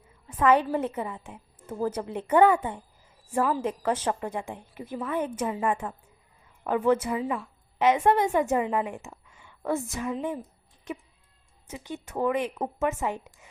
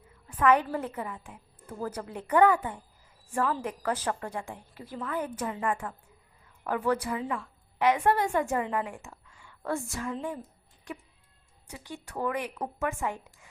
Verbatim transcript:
Side में लेकर आता है। तो वो जब लेकर आता है, जॉन देखकर शॉक्ड हो जाता है क्योंकि वहाँ एक झरना था और वो झरना ऐसा वैसा झरना नहीं था। उस झरने के कि थोड़े ऊपर साइड